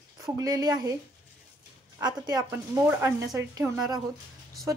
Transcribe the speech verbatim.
फुगलेली आहे. आता ते आपण मोड आणण्यासाठी ठेवणार आहोत.